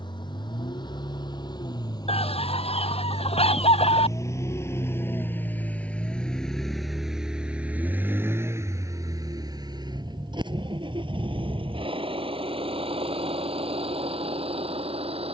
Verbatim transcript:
(no speech)